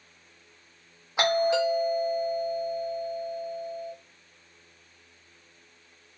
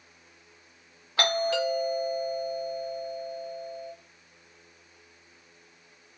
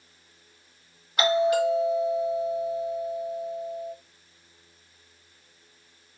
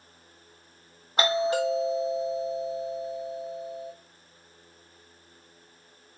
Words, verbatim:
(no speech)